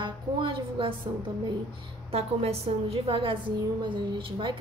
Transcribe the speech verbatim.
Com a divulgação também tá começando devagarzinho, mas a gente vai